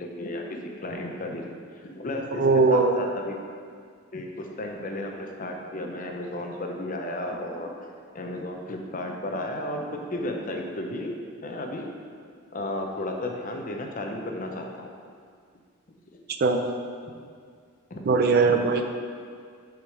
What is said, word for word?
या किसी क्लाइंट का भी। प्लस इसके तो साथ-साथ अभी कुछ टाइम पहले हमने स्टार्ट किया, मैं अमेज़न पर भी आया और अमेज़न फ्लिपकार्ट पर आया और खुद की वेबसाइट पे भी मैं अभी अ, थोड़ा-सा ध्यान देना चालू करना चाहता हूँ। अच्छा, बढ़िया है भाई।